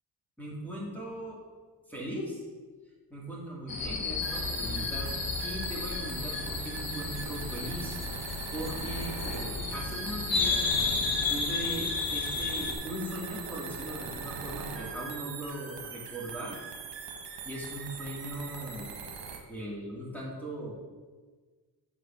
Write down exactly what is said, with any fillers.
Me encuentro feliz, me encuentro muy bien, gracias por preguntar. Y te voy a comentar por qué me encuentro feliz. Porque hace unos días tuve este, un sueño, por decirlo de alguna forma, que aún no logro recordar. Y es un sueño eh, un tanto